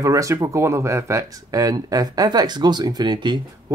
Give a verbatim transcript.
a reciprocal one over f(x), and if f(x) goes to infinity,